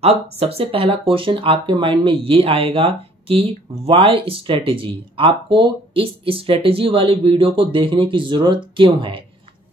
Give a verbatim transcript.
अब सबसे पहला क्वेश्चन आपके माइंड में ये आएगा कि वाई स्ट्रेटेजी, आपको इस स्ट्रेटेजी वाली वीडियो को देखने की जरूरत क्यों है।